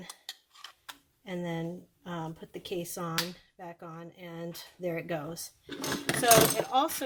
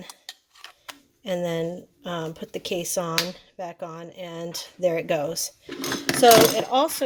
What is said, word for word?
and then um, put the case on, back on, and there it goes. So it also